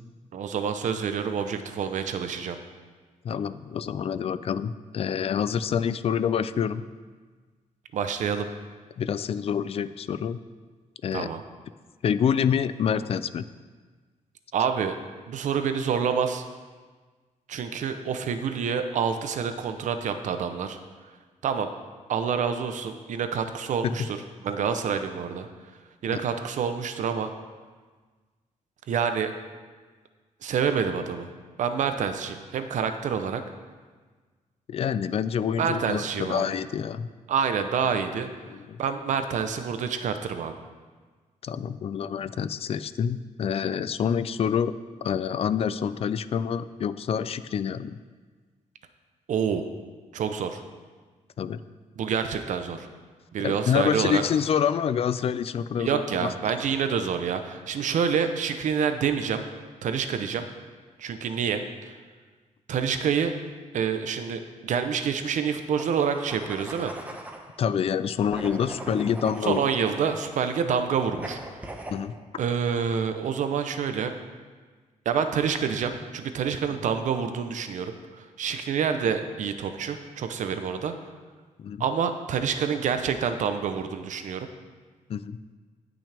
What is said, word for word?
O zaman söz veriyorum, objektif olmaya çalışacağım. Tamam, o zaman hadi bakalım. Ee, hazırsan ilk soruyla başlıyorum. Başlayalım. Biraz seni zorlayacak bir soru. Ee, Tamam. Feguli mi, Mertens mi? Abi bu soru beni zorlamaz. Çünkü o Fegüli'ye altı sene kontrat yaptı adamlar. Tamam. Allah razı olsun. Yine katkısı olmuştur. Ben Galatasaraylıyım bu arada. Yine katkısı olmuştur ama yani sevemedim adamı. Ben Mertens'ciyim. Hem karakter olarak Yani bence oyunculuk olarak da Mertens'ciyim daha abi. iyiydi ya. Aynen daha iyiydi. Ben Mertens'i burada çıkartırım abi. Tamam, burada Mertens'i seçtin. Ee, sonraki soru e, Anderson Talisca mı yoksa Skriniar mı? Oo, çok zor. Tabii. Bu gerçekten zor. Bir Ya, Galatasaraylı Fenerbahçeli olarak. için zor ama Galatasaraylı için o kadar zor Yok olmaz. ya, bence yine de zor ya. Şimdi şöyle Skriniar demeyeceğim. Talisca diyeceğim. Çünkü niye? Talisca'yı e, şimdi gelmiş geçmiş en iyi futbolcular olarak şey yapıyoruz değil mi? Tabii yani son on yılda Süper Lig'e damga Son on vurdu. yılda Süper Lig'e damga vurmuş. Hı hı. Ee, o zaman şöyle. Ya ben Talisca diyeceğim. Çünkü Talisca'nın damga vurduğunu düşünüyorum. Skriniar de iyi topçu. Çok severim onu da. Hı hı. Ama Talisca'nın gerçekten damga vurduğunu düşünüyorum. Hı hı.